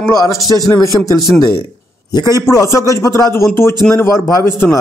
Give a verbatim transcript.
Arrest చేసిన విషయం తెలిసిందే. ఇక ఇప్పుడు అశోక్ గజపతి రాజు వంతు వచ్చిందని వారు భావిస్తున్నారు.